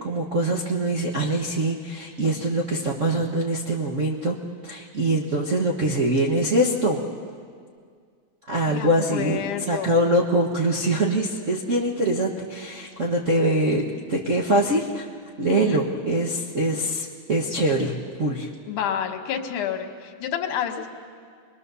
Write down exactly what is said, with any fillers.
como cosas que uno dice, ay, sí, y esto es lo que está pasando en este momento, y entonces lo que se viene es esto, algo así, saca uno conclusiones, es bien interesante. Cuando te, te quede fácil, léelo, es, es, es chévere, cool. Vale, qué chévere. Yo también a veces